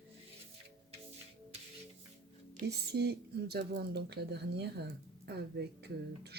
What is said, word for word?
Ici, nous avons donc la dernière avec euh, toujours